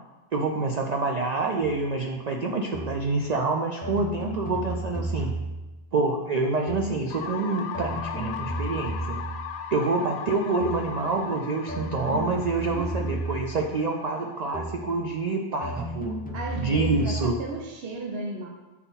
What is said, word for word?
eu vou começar a trabalhar e aí eu imagino que vai ter uma dificuldade inicial, mas com o tempo eu vou pensando assim, pô, eu imagino assim, isso com prática, né, com experiência. Eu vou bater o olho no animal, vou ver os sintomas e eu já vou saber, pô, isso aqui é um quadro clássico de parvo, disso. Pelo cheiro do animal.